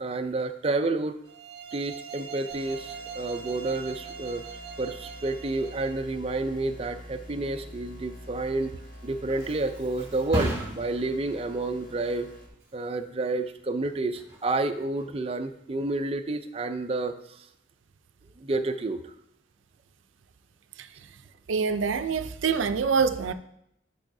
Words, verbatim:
and uh, travel would teach empathy, uh, broader res- uh, perspective, and remind me that happiness is defined differently across the world. By living among drive, uh, drives communities, I would learn humility and uh, gratitude. And then if the money was not